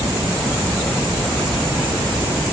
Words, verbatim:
(no speech)